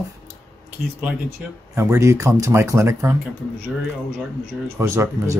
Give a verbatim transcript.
Keith Blankenship. And where do you come to my clinic from? I come from Missouri, Ozark, Missouri. Ozark, Missouri.